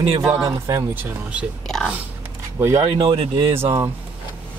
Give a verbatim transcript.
We need to vlog on the family channel and shit. Yeah. But you already know what it is. Um,